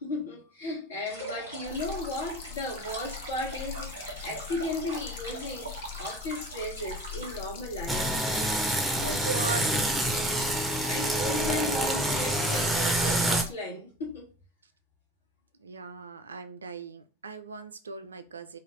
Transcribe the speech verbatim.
And but you know what? The worst part is accidentally using office phrases in normal life. And don't even know it offline. Yeah, I'm dying. I once told my cousin